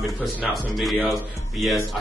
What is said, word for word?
been pushing out some videos, but yes, I